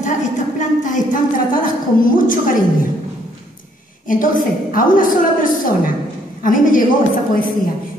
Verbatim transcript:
Estas plantas están tratadas con mucho cariño. Entonces, a una sola persona, a mí me llegó esta poesía,